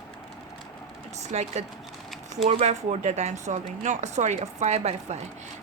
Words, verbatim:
it's like a four by four that I'm solving. No, sorry, a five by five.